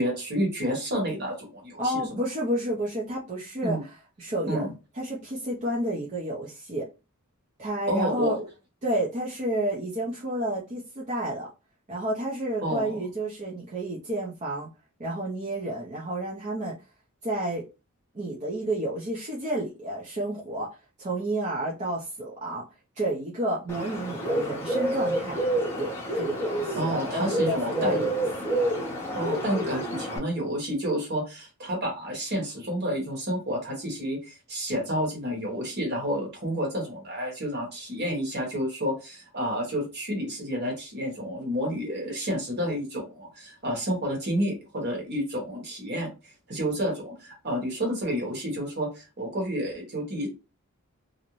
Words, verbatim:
角属于角色类那种游戏是吗？哦，不是不是不是，它不是嗯手游，嗯，它是 P C 端的一个游戏。它哦，然后我对，它是已经出了第四代了。然后它是关于哦就是你可以建房，然后捏人，然后让他们在你的一个游戏世界里生活，从婴儿到死亡，这一个模拟你的人生状态的一个这个游戏，哦，它是一种非常带有意思。哦，代入感很强的游戏，就是说，它把现实中的一种生活，它进行写照进了游戏，然后通过这种来就让体验一下，就是说，啊、就虚拟世界来体验一种模拟现实的一种呃生活的经历或者一种体验，就这种呃你说的这个游戏，就是说我过去就第一